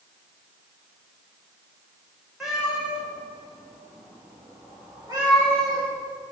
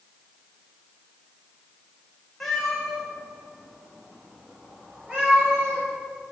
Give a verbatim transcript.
(no speech)